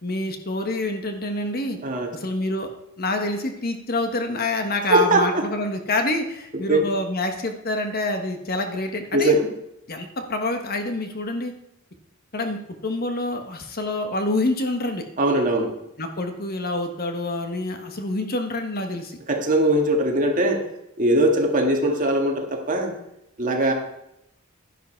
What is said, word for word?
మీ story వింటుంటేనండి, ఆ! అసలు మీరు నాకు తెలిసి టీచర్ అవుతారని నా నాకు ఆ మాట కూడా ఉంది. కానీ మీరు ఓకే. ఒక మ్యాథ్స్ చెప్తారంటే అది చాలా గ్రేట్ అండి. అంటే నిజంగా. ఎంత ప్రభావితం అయితే మీరు చూడండి. ఇక్కడ మీ కుటుంబంలో అస్సలు వాళ్ళు ఊహించుండరండి. అవునండి. అవును. నా కొడుకు ఇలా అవుతాడు అని అసలు ఊహించుండరండి నాకు తెలిసి. ఖచ్చితంగా ఊహించుంటారు. ఎందుకంటే ఏదో చిన్న పని చేసుకుంటే చాలనుకుంటారు తప్ప ఇలాగా